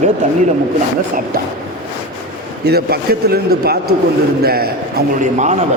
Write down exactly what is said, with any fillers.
தண்ணியில் முக்குனாங்க, சாப்பிட்டாங்க. இதை பக்கத்திலிருந்து பார்த்து கொண்டிருந்த அவங்களுடைய மாணவர்